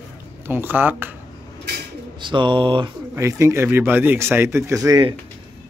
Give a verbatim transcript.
tongkak. So I think everybody excited kasi